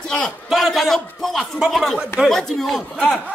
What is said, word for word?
Ah, what do you want?